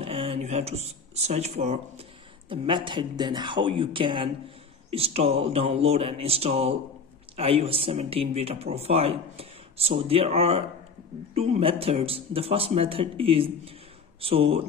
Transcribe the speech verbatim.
and you have to search for the method then how you can install, download and install i O S seventeen beta profile. So there are two methods. The first method is, so